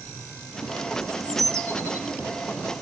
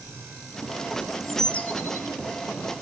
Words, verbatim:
(no speech)